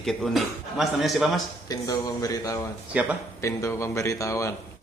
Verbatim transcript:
sedikit unik. Mas, namanya siapa mas? Pintu Pemberitahuan. Siapa? Pintu Pemberitahuan.